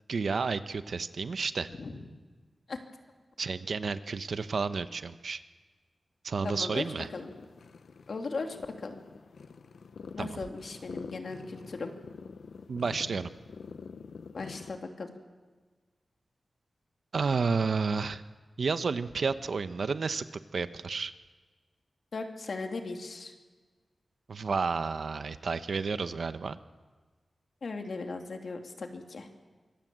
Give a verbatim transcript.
Güya I Q testiymiş de. Şey genel kültürü falan ölçüyormuş. Sana da Tamam sorayım ölç mı? bakalım. Olur ölç bakalım. Tamam. Nasılmış benim genel kültürüm? Başlıyorum. Başla bakalım. Aa, yaz olimpiyat oyunları ne sıklıkla yapılır? Dört senede bir. Vay, takip ediyoruz galiba. Öyle biraz ediyoruz tabii ki.